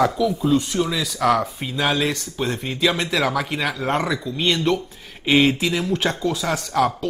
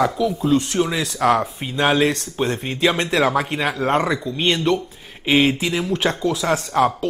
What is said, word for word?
a conclusiones a finales, pues definitivamente la máquina la recomiendo. Eh, tiene muchas cosas a